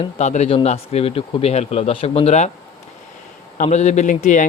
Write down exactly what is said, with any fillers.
তাদের জন্য আজকের ভিডিওটি খুবই হেল্পফুল হবে। দর্শক বন্ধুরা, আমরা যদি বিল্ডিংটি